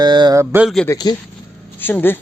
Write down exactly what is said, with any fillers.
bölgedeki şimdi